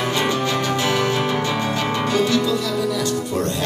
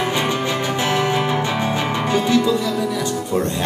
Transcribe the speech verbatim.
But people have been asking for a